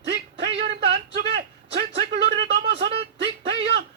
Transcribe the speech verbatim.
딕테이언입니다. 안쪽에 재채 글로리를 넘어서는 딕테이언.